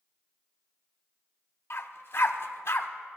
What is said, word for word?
(no speech)